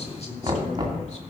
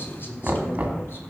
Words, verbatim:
It's, it's, it's